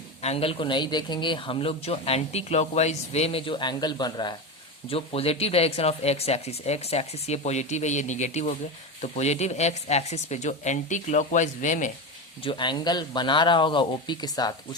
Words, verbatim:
angle को नहीं देखेंगे, हम लोग जो एंटी क्लॉकवाइज वे में जो एंगल बन रहा है, जो positive direction of x axis, x axis ये पॉजिटिव है, ये निगेटिव हो गया, तो पॉजिटिव एक्स एक्सिस पे जो एंटी क्लॉकवाइज वे में जो एंगल बना रहा होगा ओपी के साथ, उस